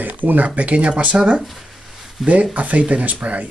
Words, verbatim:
una pequeña pasada de aceite en spray.